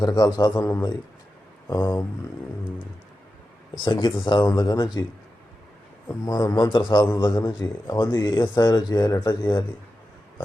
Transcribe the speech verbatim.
రకరకాల సాధనలు ఉన్నాయి. సంగీత సాధన దగ్గర నుంచి, మంత్ర సాధన దగ్గర నుంచి అవన్నీ ఏ స్థాయిలో చేయాలి, ఎట్లా చేయాలి